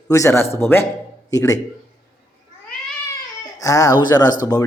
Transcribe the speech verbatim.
हुशार असतो बाब्या इकडे. हा हुशार असतो बाबा.